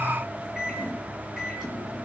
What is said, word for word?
(no speech)